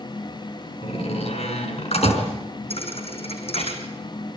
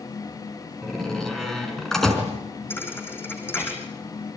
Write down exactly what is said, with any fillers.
(no speech)